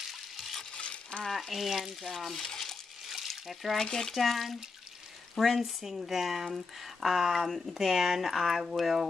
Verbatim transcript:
Uh, and um, after I get done rinsing them, um, then I will